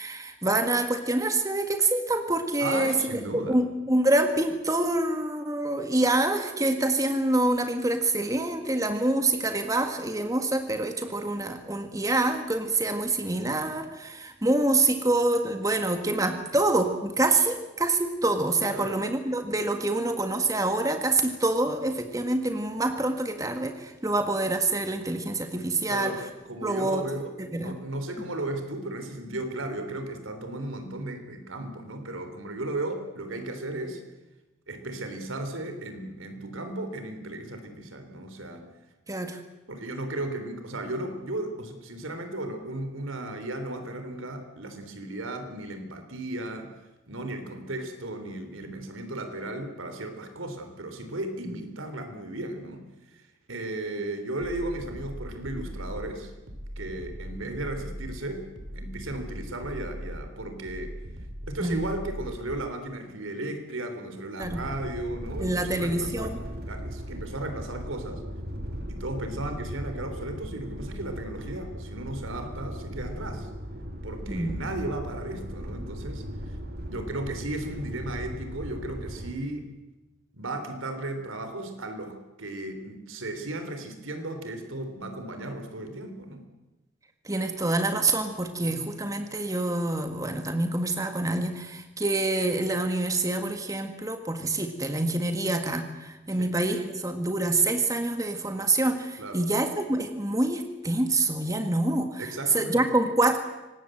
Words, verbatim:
van a cuestionarse de que existan, porque Ay, si sin duda. un, un gran pintor I A que está haciendo una pintura excelente, la música de Bach y de Mozart, pero hecho por una, un I A que sea muy similar, músico, bueno, ¿qué más? Todo, casi, casi todo, o sea, por lo menos lo- de lo que uno conoce ahora, casi todo, efectivamente, más pronto que tarde, lo va a poder hacer la inteligencia artificial, Claro, como yo lo robots, veo, etcétera. no, no sé cómo lo ves tú, pero en ese sentido, claro, yo creo que está tomando un montón de, de campo, ¿no? Pero como yo lo veo, lo que hay que hacer es especializarse en, en tu campo en inteligencia artificial, ¿no? O sea, Claro. porque yo no creo que nunca, o sea, yo, no, yo o sea, sinceramente, bueno, un- una I A no va a tener nunca la sensibilidad, ni la empatía, ¿no? Ni el contexto, ni el, ni el pensamiento lateral para ciertas cosas, pero sí puede imitarlas muy bien, ¿no? Eh, yo le digo a mis amigos, por ejemplo, ilustradores, que en vez de resistirse, empiecen a utilizarla ya, ya, porque esto es igual Mm, que cuando salió la máquina de escribir eléctrica, cuando salió la claro. radio, ¿no? La Empezó a reemplazar, televisión, la- que empezó a reemplazar cosas y todos pensaban que se iban a quedar obsoletos y lo que pasa es que la tecnología, si uno no se adapta, se queda atrás, porque mm, nadie va a parar esto, ¿no? Entonces, yo creo que sí es un dilema ético, yo creo que sí va a quitarle trabajos a los que se sigan resistiendo a que esto va a acompañarnos todo el tiempo, ¿no? tienes toda la razón, porque justamente yo, bueno, también conversaba con alguien que la universidad, por ejemplo, por decirte, la ingeniería acá en mi Sí, país son, dura seis años de formación y claro, ya eso es, es muy extenso, ya no. O sea, ya exactamente. con cuatro.